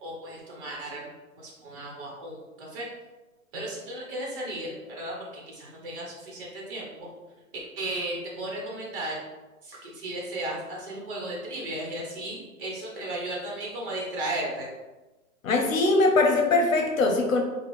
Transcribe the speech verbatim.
o puedes tomar pues con agua o un café. Pero si tú no quieres salir, ¿verdad? Porque quizás no tengas suficiente tiempo, eh, eh, te puedo recomendar si, si deseas hacer un juego de trivia y así eso te va a ayudar también como a distraerte. Ay, sí, me parece perfecto. Si con